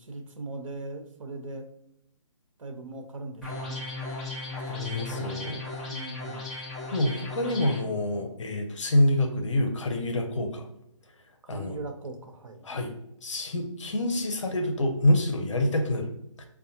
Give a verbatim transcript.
私立もでそれでだいぶ儲かるんですか？でも他にもあの、えーと、心理学でいうカリギュラ効果。カリギュラ効果、はい。はい。し禁止されるとむしろやりたくなる。